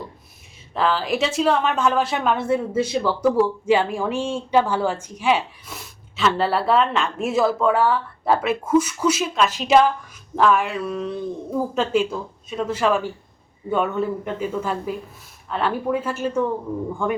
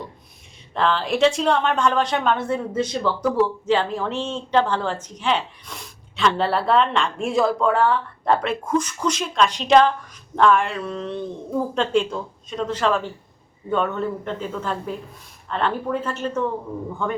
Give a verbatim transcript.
তা এটা ছিল আমার ভালোবাসার মানুষদের উদ্দেশ্যে বক্তব্য যে আমি অনেকটা ভালো আছি। হ্যাঁ, ঠান্ডা লাগা, নাক দিয়ে জল পড়া, তারপরে খুসখুসে কাশিটা, আর মুখটা তেতো, সেটা তো স্বাভাবিক, জ্বর হলে মুখটা তেতো থাকবে, আর আমি পড়ে থাকলে তো হবে